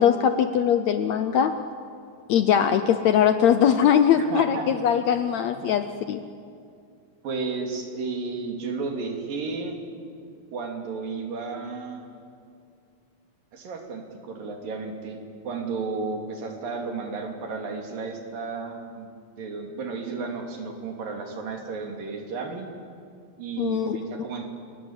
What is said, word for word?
dos capítulos del manga y ya hay que esperar otros dos años para que salgan más y así. Pues eh, yo lo dejé cuando iba, hace bastante, relativamente, cuando pues hasta lo mandaron para la isla esta, de, bueno, isla no, sino como para la zona esta de donde es Yami, y comienza Mm, como en